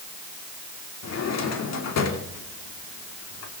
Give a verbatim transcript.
(no speech)